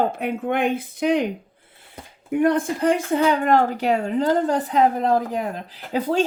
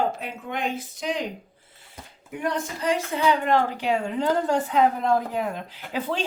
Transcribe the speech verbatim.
And grace too. You're not supposed to have it all together. None of us have it all together. If we